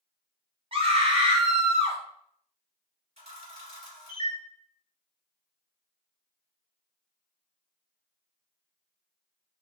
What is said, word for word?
(no speech)